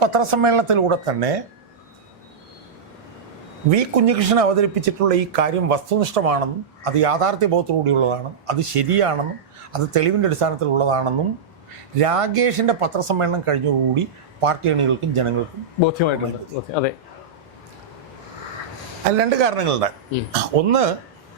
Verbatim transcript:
പത്രസമ്മേളനത്തിലൂടെ തന്നെ വി കുഞ്ഞികൃഷ്ണൻ അവതരിപ്പിച്ചിട്ടുള്ള ഈ കാര്യം വസ്തുനിഷ്ഠമാണെന്നും അത് യാഥാർത്ഥ്യബോധത്തോടുകൂടിയുള്ളതാണ്, അത് ശരിയാണെന്നും അത് തെളിവിൻ്റെ അടിസ്ഥാനത്തിലുള്ളതാണെന്നും രാഗേഷിൻ്റെ പത്രസമ്മേളനം കഴിഞ്ഞതോടുകൂടി പാർട്ടി അണികൾക്കും ജനങ്ങൾക്കും ബോധ്യമായിട്ടുണ്ട്. അതെ, അതിൽ രണ്ട് കാരണങ്ങളുണ്ട്. ഒന്ന്,